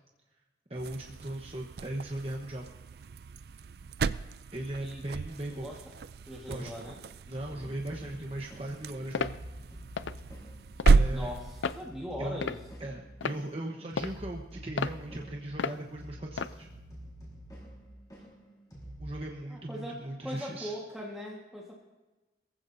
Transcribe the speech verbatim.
É o último que lançou. É o jogo Game Job. Ele é e bem, bem bom. Gosta? Gosto. Jogar, né? Não, joguei bastante, tem mais de quase mil horas já. É... Nossa, mil horas? Eu, é, eu, eu só digo que eu fiquei realmente, eu aprendi a jogar depois dos meus quatrocentos. O jogo é muito, coisa, muito, muito coisa difícil. Coisa pouca, né? Coisa